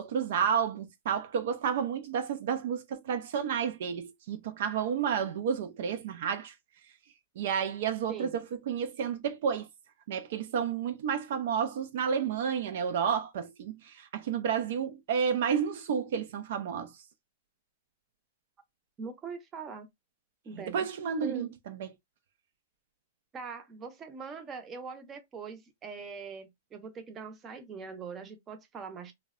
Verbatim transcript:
outros álbuns e tal, porque eu gostava muito dessas das músicas tradicionais deles, que tocava uma, duas ou três na rádio, e aí as outras Sim. eu fui conhecendo depois, né? Porque eles são muito mais famosos na Alemanha, na Europa, assim. Aqui no Brasil é mais no sul que eles são famosos. Nunca ouvi falar. Deve. Depois eu te mando o hum. link também. Tá, você manda, eu olho depois. É, eu vou ter que dar uma saidinha agora. A gente pode se falar mais